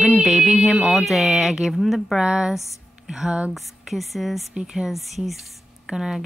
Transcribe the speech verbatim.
I've been babying him all day. I gave him the breast, hugs, kisses, because he's gonna